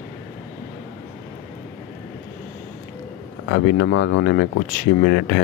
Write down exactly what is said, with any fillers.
अभी नमाज होने में कुछ ही मिनट है।